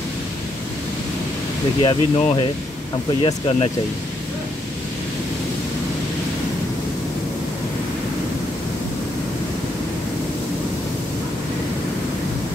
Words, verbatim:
देखिए अभी नो है, हमको यस करना चाहिए।